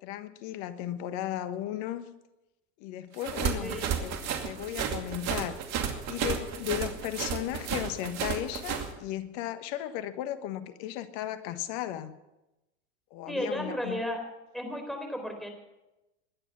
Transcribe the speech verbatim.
tranqui la temporada uno y después bueno, te voy a comentar. Y de, de los personajes, o sea, está ella y está, yo lo que recuerdo como que ella estaba casada. O sí, había ella una... en realidad es muy cómico porque